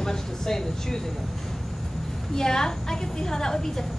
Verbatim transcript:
much to say in the choosing of it. Yeah, I can see how that would be difficult.